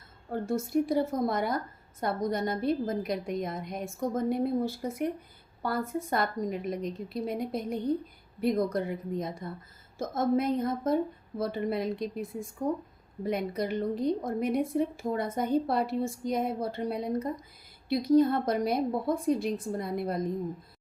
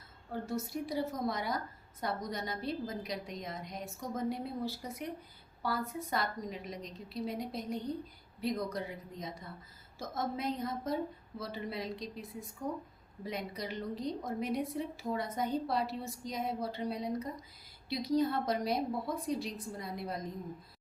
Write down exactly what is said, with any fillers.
और दूसरी तरफ हमारा साबूदाना भी बनकर तैयार है। इसको बनने में मुश्किल से पाँच से सात मिनट लगे क्योंकि मैंने पहले ही भिगो कर रख दिया था। तो अब मैं यहाँ पर वाटरमेलन के पीसेस को ब्लेंड कर लूँगी और मैंने सिर्फ थोड़ा सा ही पार्ट यूज़ किया है वाटरमेलन का, क्योंकि यहाँ पर मैं बहुत सी ड्रिंक्स बनाने वाली हूँ।